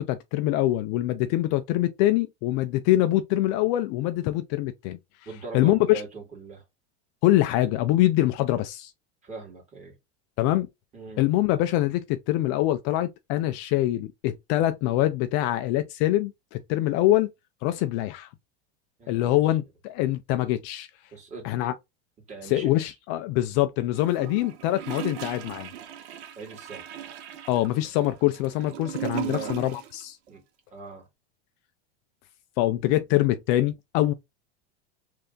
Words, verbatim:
بتاعة الترم الأول والمادتين بتوع الترم التاني ومادتين أبوه الترم الأول ومادة أبوه الترم التاني. والدرجات المهم يا باشا بتاعتهم كلها. كل حاجة أبوه بيدي المحاضرة بس. فاهمك ايه. تمام. مم. المهم يا باشا نتيجة الترم الأول طلعت أنا شايل التلات مواد بتاع عائلات سالم في الترم الأول راسب لايحة، اللي هو أنت أنت ما جيتش. بس احنا ع- انت س- ماشي وش آه، بالظبط النظام القديم تلات مواد أنت قاعد معايا. عيد السنة. اه مفيش سمر كورس، بقى سمر كورس كان عندنا في سنة رابعة بس. اه فقمت جاي الترم التاني أو